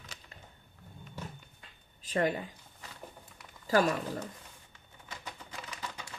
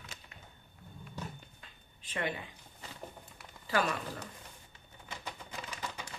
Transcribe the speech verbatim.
Şöyle. Tamamını.